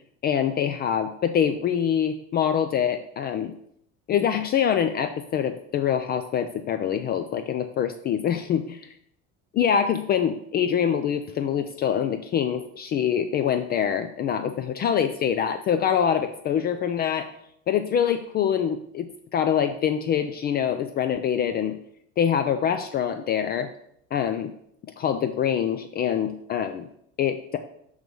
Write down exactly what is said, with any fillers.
and they have, but they remodeled it. Um, it was actually on an episode of The Real Housewives of Beverly Hills, like in the first season. Yeah, because when Adrienne Maloof, the Maloof still owned the Kings, she they went there, and that was the hotel they stayed at. So it got a lot of exposure from that. But it's really cool, and it's got a like vintage, you know, it was renovated, and they have a restaurant there um, called The Grange, and um, it